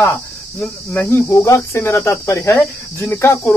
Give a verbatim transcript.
नहीं होगा से मेरा तात्पर्य है जिनका